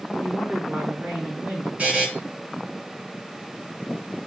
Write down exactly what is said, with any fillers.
You wondered why the rain and wind